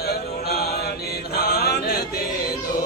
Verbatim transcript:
करुणा निधान दे दो।